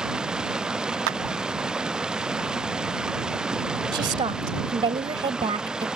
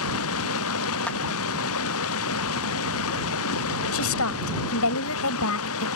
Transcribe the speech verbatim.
She stopped, and bending her head back and